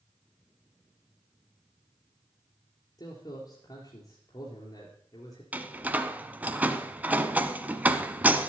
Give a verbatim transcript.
Still, Philip's conscience told him that it was his